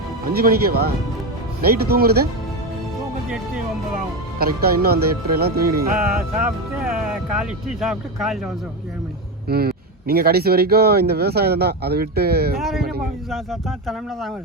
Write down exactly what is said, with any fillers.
அஞ்சு மணிக்கே வா. நைட்டு தூங்குறது தூங்குறது எட்டு ஒன்பது ஆகும் கரெக்டாக. இன்னும் அந்த எட்டரைலாம் தூங்கிடுவீங்க. சாப்பிட்டு காலை டீ சாப்பிட்டு காலையில் வந்துடும் ஏழு மணி. ம் நீங்கள் கடைசி வரைக்கும் இந்த விவசாயம் தான், அதை விட்டு தலைமையில் தான்